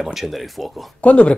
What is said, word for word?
Andiamo a accendere il fuoco. Quando